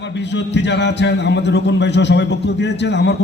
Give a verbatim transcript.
আমার বিশেষ অতিথি যারা আছেন আমাদের রোকন ভাই সহ সবাই বক্তব্য দিয়েছেন। আমার